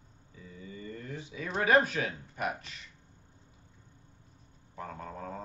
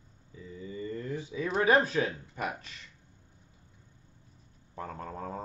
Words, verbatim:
is a redemption patch.